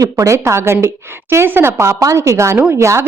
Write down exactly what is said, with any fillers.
ఇప్పుడే తాగండి. చేసిన పాపానికి గాను యాభై